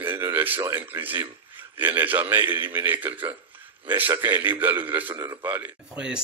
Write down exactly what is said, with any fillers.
Une élection inclusive. Je n'ai jamais éliminé quelqu'un. Mais chacun est libre dans le direction de ne pas aller.